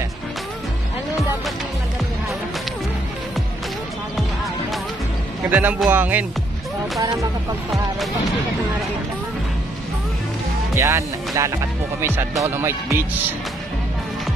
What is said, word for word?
Ano dapat yung magandang hawak? Magang maaga. Ganda ng buhangin. O, para makapagpaaral. Pagsikat ng araw ka. Yan, lalakad po kami sa Dolomite Beach.